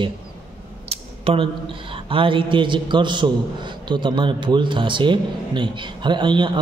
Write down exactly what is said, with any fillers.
પણ આ રીતે જ કરશો તો તમારે ભૂલ થશે નહીં. હવે અહીંયા